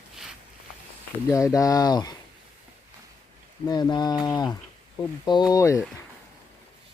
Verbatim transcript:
คุณยายดาวแม่นาปุ้มโป้ย